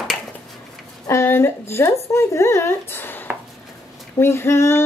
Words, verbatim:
And just like that, we have